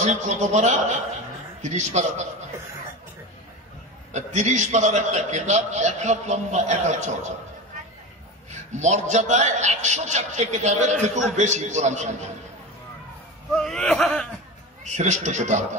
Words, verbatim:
কত পারা? তিরিশ পারা। তিরিশ পারার একটা কেতাব, এক হাত লম্বা এক হাত চওড়া, মর্যাদায় একশো চারটে কেতাবের থেকেও বেশি কোরআন শরীফ, শ্রেষ্ঠ কেতাব।